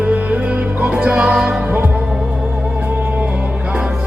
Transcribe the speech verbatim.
꺾지 않고